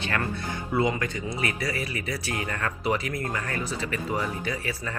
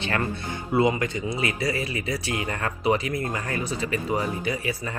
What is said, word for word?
แชมป์รวมไปถึง Leader S Leader G นะครับตัวที่ไม่มีมาให้รู้สึกจะเป็นตัว Leader S นะฮะ